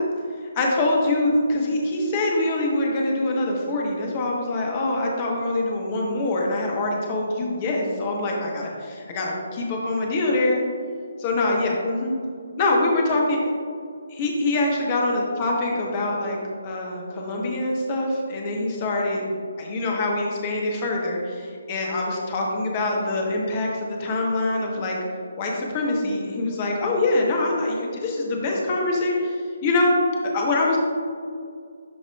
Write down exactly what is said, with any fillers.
I told you because he he said we only were gonna do another forty. That's why I was like, oh, I thought we were only doing one more, and I had already told you yes. So I'm like, I gotta, I gotta keep up on my deal there. So no, yeah, hmm no, we were talking. He he actually got on a topic about like uh Colombia and stuff, and then he started. You know how we expanded further, and I was talking about the impacts of the timeline of like white supremacy. And he was like, "Oh yeah, no, I like you. This is the best conversation." You know, uh, when I was